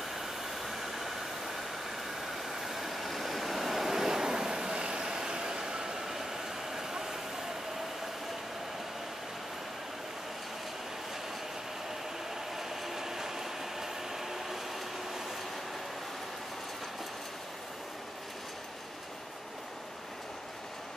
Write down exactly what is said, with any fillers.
(no speech)